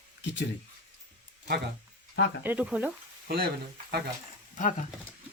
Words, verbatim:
কিছু নেই, ফাঁকা ফাঁকা। এটা একটু খোলো, খোলা যাবে না, ফাঁকা ফাঁকা।